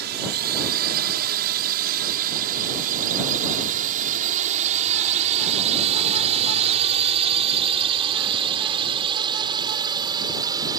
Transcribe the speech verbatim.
(no speech)